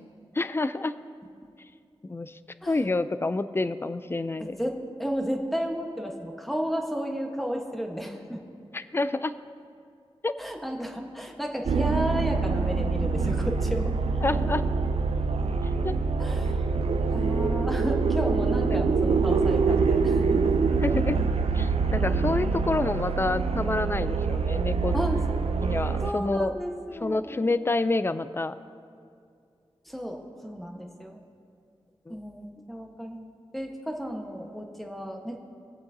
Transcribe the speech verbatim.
もうしつこいよとか思ってるのかもしれないです。ぜえもう絶対思ってます。もう顔がそういう顔するんでなんかなんか冷ややかな目で見るんですよ、こっちを今日も何回もその顔されたんでだからそういうところもまたたまらないですよね、猫には。そのその冷たい目がまた。そうそうなんですよ。うん、いや、わかる。で、ちかさんのお家はね、